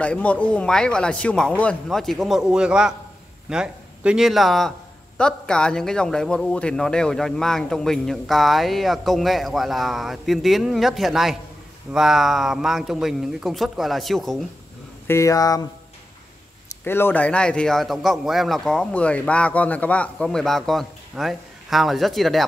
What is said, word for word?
Đấy, một u máy gọi là siêu mỏng luôn, nó chỉ có một u thôi các bác. Đấy, tuy nhiên là tất cả những cái dòng đẩy một u thì nó đều cho mang trong mình những cái công nghệ gọi là tiên tiến nhất hiện nay và mang trong mình những cái công suất gọi là siêu khủng. Thì cái lô đẩy này thì tổng cộng của em là có mười ba con này các bác, có mười ba con. Đấy, hàng là rất chi là đẹp.